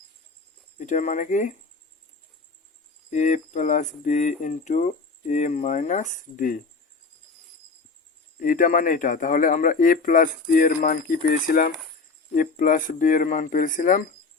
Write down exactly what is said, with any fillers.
এটার মানে কি এ প্লাস বি ইন্টু এ মাইনাস বি, এটা মানে এটা। তাহলে আমরা এ প্লাস বি এর মান কি পেয়েছিলাম? এ প্লাস বি এর মান পেয়েছিলাম